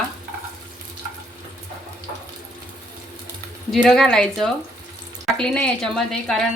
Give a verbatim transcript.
जिरं घालायचं. टाकली नाही याच्यामध्ये कारण